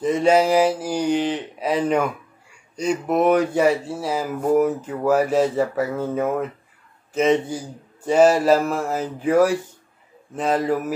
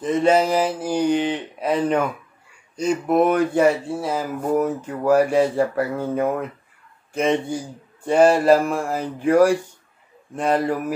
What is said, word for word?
kailangan i, ano, ibuhos natin ang buong tiwala sa Panginoon. Kasi siya lamang ang Diyos na lumikha.